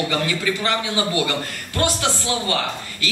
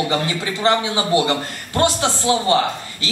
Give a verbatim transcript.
не приправлено Богом. Просто слова.